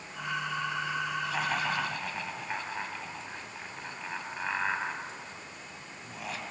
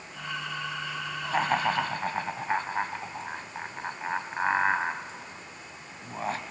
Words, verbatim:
Wah,